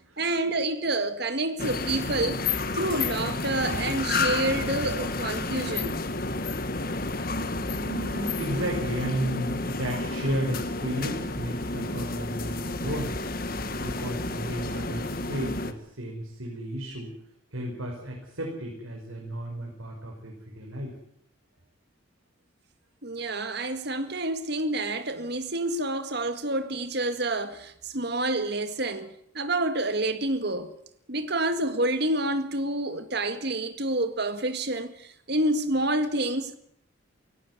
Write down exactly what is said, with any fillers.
and it uh, connects people through laughter and shared uh, confusions. Exactly, and that shared experience makes the conversation worse because many people face the same silly issue, help us accept it as a normal part of everyday life. Yeah, I sometimes think that missing socks also teaches a small lesson about letting go because holding on too tightly to perfection in small things